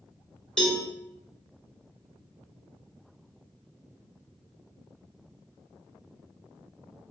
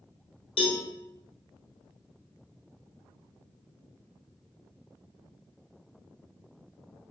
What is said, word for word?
(no speech)